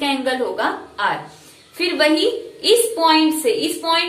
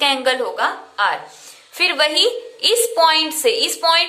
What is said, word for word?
का एंगल होगा आर। फिर वही इस पॉइंट से इस पॉइंट